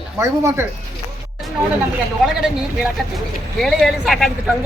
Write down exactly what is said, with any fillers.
ಮೈಬೂ ಮಾತಾಡಿ ನೋಡು, ನಮಗೆ ಒಳಗಡೆ ನೀರು ಬೀಳಕತ್ತೀವಿ, ಹೇಳಿ ಹೇಳಿ ಸಾಕಾಗಿತ್ತು.